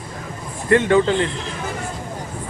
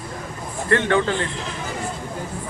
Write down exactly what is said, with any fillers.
Still ಡೌಟಲ್ಲಿ ಇದೆ.